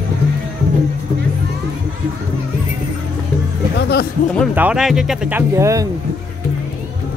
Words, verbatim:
Tụi mình tỏ đây cho chắc là trăm giường.